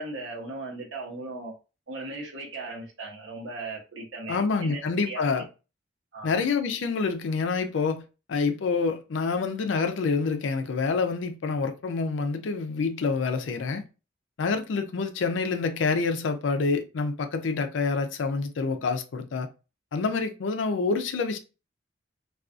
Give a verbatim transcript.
அந்த உணவ வந்துட்டு அவங்களும் உங்கள மாரி சுவைக்க ஆரம்பிச்சுட்டாங்க. ரொம்ப பிடித்தமே ஆமாங்க. என்னன்னு கண்டிப்பா. தெரியாமலே. ஆ. நெறைய விஷயங்கள் இருக்குங்க. ஏன்னா இப்போ அ இப்போ நான் வந்து நகரத்தில இருந்திருக்கேன். எனக்கு வேல வந்து இப்ப நான் வொர்க் ஃப்ரம் ஹோம் வந்துட்டு வீட்ல வேல செய்றேன். நகரத்தில இருக்கும்போது சென்னையில இந்த கேரியர் சாப்பாடு, நம்ம பக்கத்து வீட்டு அக்கா யாராச்சும் சமைஞ்சு தருவோம் காசு குடுத்தா. அந்த மாரி இருக்கும்போது நான் ஒரு சில விஷ்